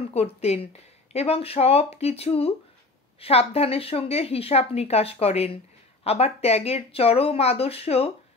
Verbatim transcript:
করতেন এবং সব কিছু সাবধানের সঙ্গে হিসাব নিকাশ করেন। আবার ত্যাগের চরম আদর্শ